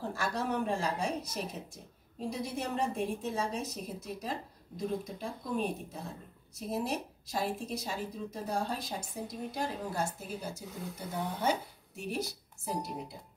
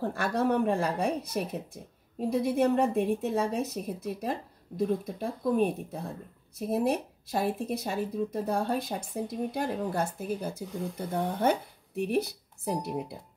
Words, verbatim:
যখন আগাম আমরা লাগাই সেই ক্ষেত্রে। কিন্তু যদি আমরা দেরিতে লাগাই সেক্ষেত্রে এটার দূরত্বটা কমিয়ে দিতে হবে। সেখানে সারি থেকে সারি দূরত্ব দেওয়া হয় ষাট সেন্টিমিটার এবং গাছ থেকে গাছের দূরত্ব দেওয়া হয় তিরিশ সেন্টিমিটার।